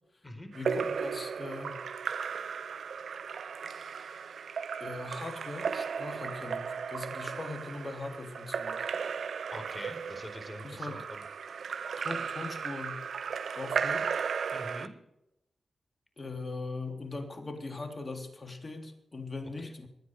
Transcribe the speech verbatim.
Mhm. Wie kommt das, äh äh, Hardware Spracherkennung, dass die Spracherkennung bei Hardware funktioniert. Okay, das hört sich sehr Muss halt interessant an. Ton Tonspuren aufnehmen Mhm. äh, und dann gucken, ob die Hardware das versteht und wenn Okay. nicht